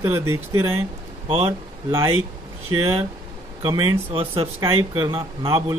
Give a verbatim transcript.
तरह देखते रहें और लाइक, शेयर, कमेंट्स और सब्सक्राइब करना ना भूलें।